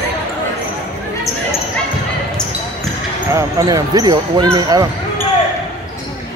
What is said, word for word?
Um, I mean, on video. What do you mean? I don't.